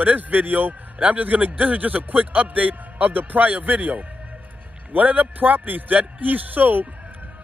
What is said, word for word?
for this video, and I'm just gonna, this is just a quick update of the prior video. One of the properties that he sold